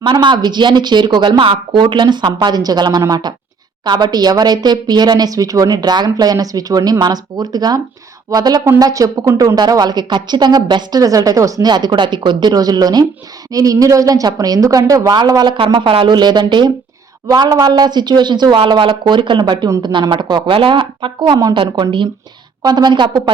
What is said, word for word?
మనం ఆ విజయాన్ని చేరుకోగలమో ఆ కోట్లను సంపాదించగలం అనమాట. కాబట్టి ఎవరైతే పియర్ అనే స్విచ్ బోర్డ్ని, డ్రాగన్ ఫ్లై అనే స్విచ్ బోర్డ్ని మనస్ఫూర్తిగా వదలకుండా చెప్పుకుంటూ ఉంటారో వాళ్ళకి ఖచ్చితంగా బెస్ట్ రిజల్ట్ అయితే వస్తుంది. అది కూడా అతి కొద్ది రోజుల్లోనే. నేను ఇన్ని రోజులని చెప్పను, ఎందుకంటే వాళ్ళ వాళ్ళ కర్మఫలాలు లేదంటే వాళ్ళ వాళ్ళ సిచ్యువేషన్స్ వాళ్ళ వాళ్ళ కోరికలను బట్టి ఉంటుందన్నమాట. ఒకవేళ తక్కువ అమౌంట్ అనుకోండి, కొంతమందికి అప్పు